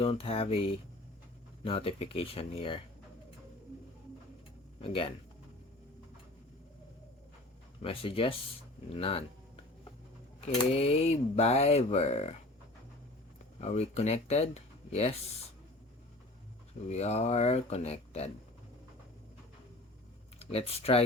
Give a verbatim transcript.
don't have a notification here. Again, messages, none. Okay, Viber, are we connected? Yes, so we are connected. Let's try